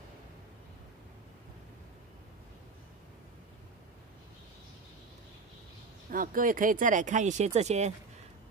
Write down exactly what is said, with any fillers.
啊，各位可以再来看一些这些